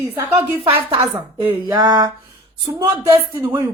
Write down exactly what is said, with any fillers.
I can't give five thousand. Hey, yeah. Small destiny when you